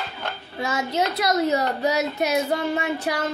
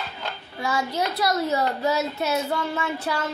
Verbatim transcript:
Radyo çalıyor. Böyle televizyondan çalmıyor.